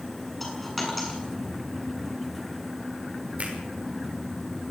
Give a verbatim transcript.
(no speech)